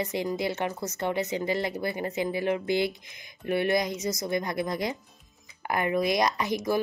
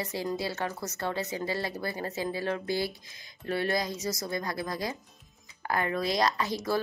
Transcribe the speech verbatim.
sandal কাৰণ খুচকাওতে sandal লাগিব সেইকাৰণে চেণ্ডেলৰ বেগ লৈ লৈ আহিছো সবে ভাগে ভাগে আৰু এয়া আহি গ'ল